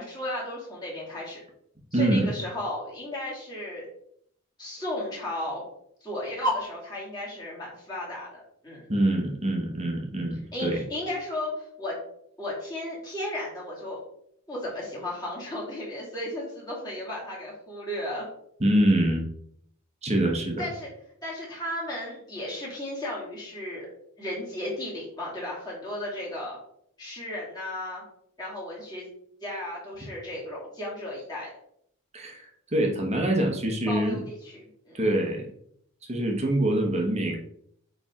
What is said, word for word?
书啊都是从那边开始的，所以那个嗯时候应该是宋朝左右的时候，它应该是蛮发达的。嗯，嗯嗯嗯嗯，应对，应该说我我天天然的我就不怎么喜欢杭州那边，所以就自动的也把它给忽略了。嗯，是的，是的，但是但是他们也是偏向于是人杰地灵嘛，对吧？很多的这个诗人呐、然后文学家啊，都是这种江浙一带的，对，坦白来讲，其包邮实地区。嗯，对，就是中国的文明。